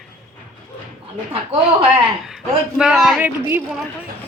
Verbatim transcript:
ভালো থাকো। হ্যাঁ আমি একটু দিয়ে প্রণাম করি।